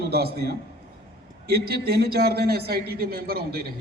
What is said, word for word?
ਦੱਸਦੇ ਆ। ਇੱਥੇ ਤਿੰਨ ਚਾਰ ਦਿਨ ਐਸ ਆਈ ਟੀ ਦੇ ਮੈਂਬਰ ਆਉਂਦੇ ਰਹੇ।